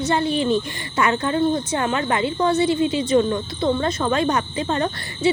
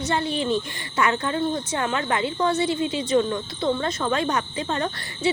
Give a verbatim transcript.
জ্বালিয়ে নিই, তার কারণ হচ্ছে আমার বাড়ির পজিটিভিটির জন্য। তো তোমরা সবাই ভাবতে পারো যে